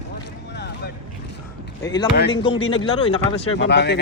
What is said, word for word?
Eh, ilang linggong di naglaro eh, naka-reserve ang pati.